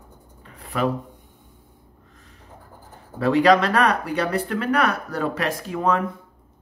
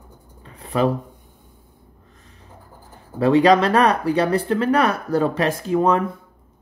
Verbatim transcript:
Foe. But we got Manat. We got Mister Manat. Little pesky one.